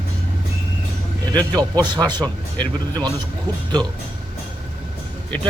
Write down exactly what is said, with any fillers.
এদের যে অপশাসন, এর বিরুদ্ধে মানুষ ক্ষুব্ধ। এটা